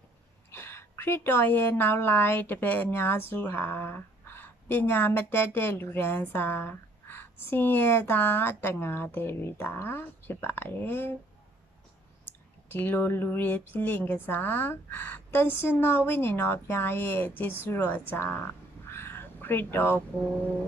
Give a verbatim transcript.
ခရစ်တော်ရဲ့နောက်လိုက်တပည့်အများစုဟာပညာမတတ်တဲ့လူရန်စာဆင်းရဲသားတန်ဃာသည်တွေသာဖြစ်ပါတယ်ဒီလိုလူတွေဖြစ်လင်ကစားတန်ရှင်တော်ဝိညာဉ်တော်ဖျားရဲ့ကျေးဇူးတော်ကြောင့်ခရစ်တော်ကို